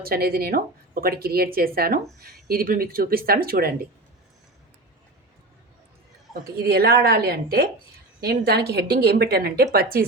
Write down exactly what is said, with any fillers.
అనేది నేను ఒకటి క్రియేట్ చేశాను. ఇది ఇప్పుడు మీకు చూపిస్తాను చూడండి. ఓకే, ఇది ఎలా ఆడాలి అంటే నేను దానికి హెడ్డింగ్ ఏం పెట్టానంటే పచ్చీస్